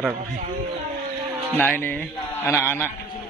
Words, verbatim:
Nah ini anak-anak